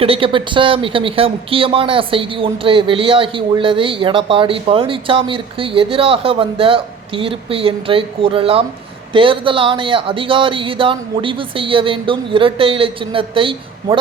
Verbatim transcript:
கிடைக்கப்பெற்ற மிக மிக முக்கியமான செய்தி ஒன்று வெளியாகி உள்ளது. எடப்பாடி பழனிசாமிற்கு எதிராக வந்த தீர்ப்பு என்றே கூறலாம். தேர்தல் ஆணைய அதிகாரிதான் முடிவு செய்ய வேண்டும் இரட்டை இலை சின்னத்தை முட